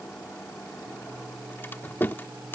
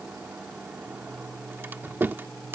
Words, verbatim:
(no speech)